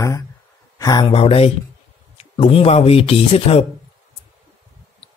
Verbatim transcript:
hàng vào đây đúng vào vị trí thích hợp.